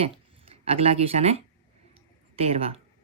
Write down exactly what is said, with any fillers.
अगला क्वेश्चन है तेरहवां।